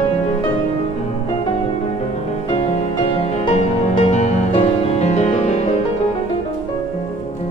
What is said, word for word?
(no speech)